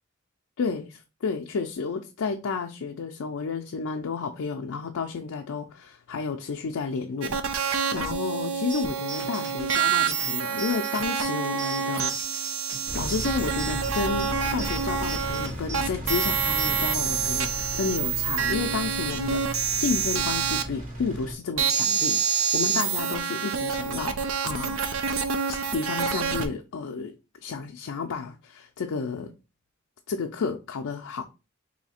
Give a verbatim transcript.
对对，确实，我在大学的时候，我认识蛮多好朋友，然后到现在都还有持续在联络。然后，其实我觉得大学交到的朋友，因为当时我们的老实说，我觉得跟大学交到的朋友跟在职场上面交到的朋友真的有差，因为当时我们的竞争关系并并不是这么强烈，我们大家都是一直想要啊、呃，比方像是呃想想要把这个这个课考得好，